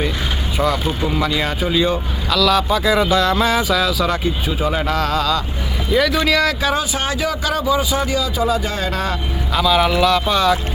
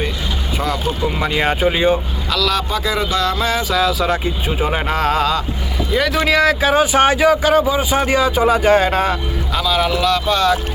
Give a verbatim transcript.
সব হুকুম মানিয়া চলিও, আল্লাহ পাকের দয়া মায়া ছায়া ছাড়া কিচ্ছু চলে না। এই দুনিয়ায় কারো সাহায্য কারো ভরসা দিয়া চলা যায় না। আমার আল্লাহ পাক